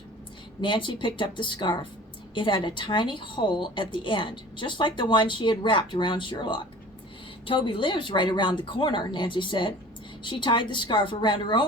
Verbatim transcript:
Nancy picked up the scarf. It had a tiny hole at the end, just like the one she had wrapped around Sherlock. "Toby lives right around the corner," Nancy said. She tied the scarf around her own